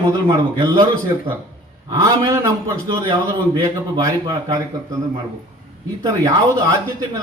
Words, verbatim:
ಮೊದಲು ಮಾಡ್ಬೇಕು, ಎಲ್ಲರೂ ಸೇರ್ತಾರೆ. ಆಮೇಲೆ ನಮ್ಮ ಪಕ್ಷದವ್ರು ಯಾವ್ದಾರು ಒಂದು ಬೇಕಪ್ಪ ಭಾರಿ ಕಾರ್ಯಕರ್ತ ಅಂದ್ರೆ ಮಾಡ್ಬೇಕು. ಈ ಥರ ಯಾವುದು ಆದ್ಯತೆ ಮೇಲೆ